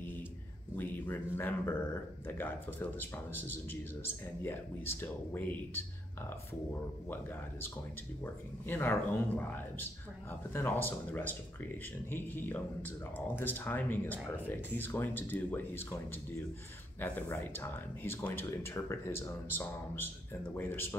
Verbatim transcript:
We, we remember that God fulfilled his promises in Jesus, and yet we still wait uh, for what God is going to be working in our own lives, right. uh, but then also in the rest of creation. He, he owns it all. His timing is right. perfect. He's going to do what he's going to do at the right time. He's going to interpret his own psalms in the way they're supposed to.